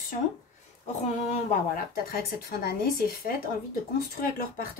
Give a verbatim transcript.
auront, bah voilà, peut-être avec cette fin d'année, c'est fait, envie de construire avec leur partenaire.